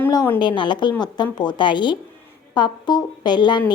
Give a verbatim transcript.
లో ఉండే నలకలు మొత్తం పోతాయి. పప్పు బెల్లాన్ని